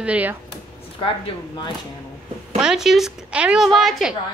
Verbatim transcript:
video. Subscribe to my channel. Why don't you, everyone watching?